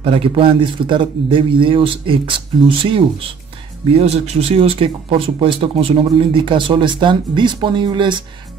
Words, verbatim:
para que puedan disfrutar de videos exclusivos. Videos exclusivos que, por supuesto, como su nombre lo indica, solo están disponibles